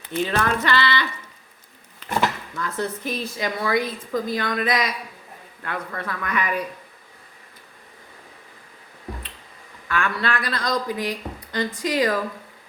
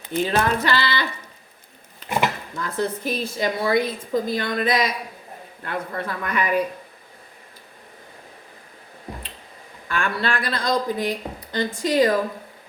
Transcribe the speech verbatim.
Eat it all the time. My sister Keish at More Eats put me on to that. That was the first time I had it. I'm not going to open it until